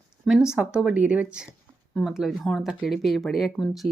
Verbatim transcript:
ਮੈਨੂੰ ਸਭ ਤੋਂ ਵੱਡੀ ਇਹਦੇ ਵਿੱਚ ਮਤਲਬ ਹੁਣ ਤੱਕ ਜਿਹੜੇ ਪੇਜ ਪੜ੍ਹੇ ਆ, ਇੱਕ ਮੈਨੂੰ ਚੀਜ਼